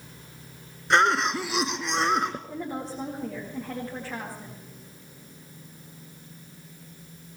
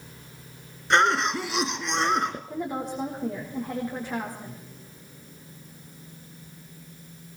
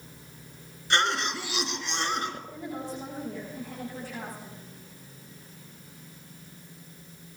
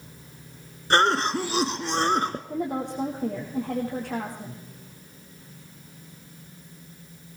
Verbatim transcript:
Then the boat swung clear and headed toward Charleston.